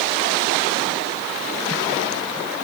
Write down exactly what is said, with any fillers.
(no speech)